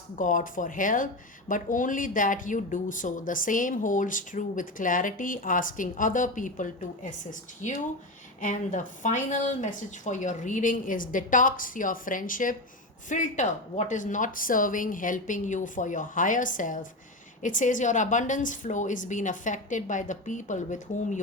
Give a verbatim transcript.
God for help, but only that you do so. The same holds true with clarity, asking other people to assist you. And the final message for your reading is detox your friendship, filter what is not serving, helping you for your higher self. It says your abundance flow is being affected by the people with whom you